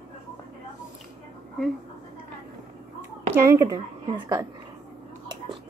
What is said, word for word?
Hmm. Jangan kata. Let's go.